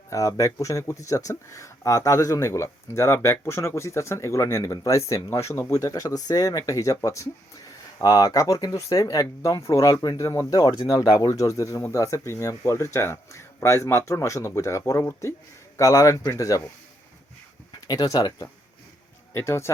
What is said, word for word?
Back পোষণে কুচি চাচ্ছেন তাদের জন্য এগুলো, যারা ব্যাক পোষণে কুচি চাচ্ছেন এগুলো নিয়ে নেবেন। প্রাইস সেম নয়শো নব্বই টাকার সাথে সেম একটা হিজাব পাচ্ছেন। কাপড় কিন্তু সেম একদম ফ্লোরাল প্রিন্টের মধ্যে অরিজিনাল ডাবল জর্জেটের মধ্যে আছে, প্রিমিয়াম কোয়ালিটির চায়না। প্রাইস মাত্র নয়শো নব্বই টাকা। পরবর্তী কালার অ্যান্ড প্রিন্টে যাব। এটা হচ্ছে আরেকটা, এটা হচ্ছে